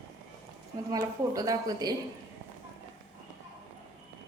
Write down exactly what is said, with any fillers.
मग तुम्हाला फोटो दाखवते.